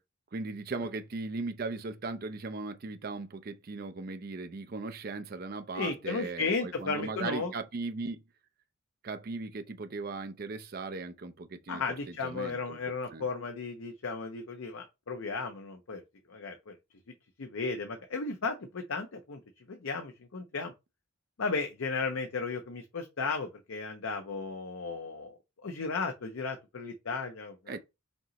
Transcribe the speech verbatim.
Quindi diciamo che ti limitavi soltanto, diciamo, a un'attività un pochettino, come dire, di conoscenza da una Sì, parte e poi conoscenza, quando farmi magari conos capivi capivi che ti poteva interessare anche un pochettino il Ah, diciamo era corteggiamento, un era una eh. forma di diciamo di così, ma proviamo, no, poi sì, magari poi ci si ci si vede maga e difatti poi tante appunto ci vediamo, ci incontriamo. Vabbè, generalmente ero io che mi spostavo perché andavo ho girato, ho girato per l'Italia, ho E